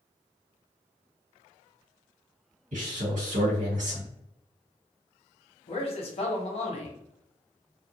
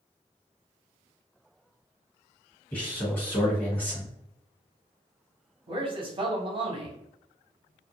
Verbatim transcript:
You're so sort of innocent. Where's this fellow Maloney?